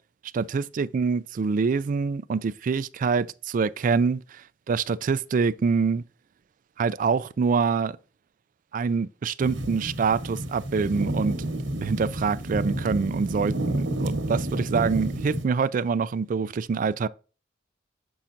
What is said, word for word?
Statistiken zu lesen und die Fähigkeit zu erkennen, dass Statistiken halt auch nur einen bestimmten Status abbilden und hinterfragt werden können und sollten. Das würde ich sagen, hilft mir heute immer noch im beruflichen Alltag.